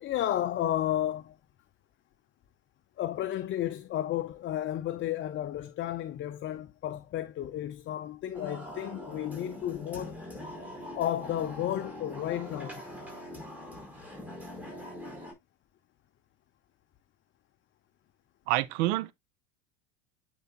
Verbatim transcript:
Yeah, uh, uh, presently it's about uh, empathy and understanding different perspective. It's something I think we need to more of the world right now. I couldn't